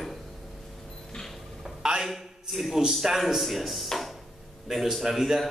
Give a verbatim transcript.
Hay circunstancias de nuestra vida